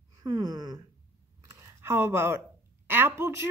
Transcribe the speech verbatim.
Hmm. How about apple juice?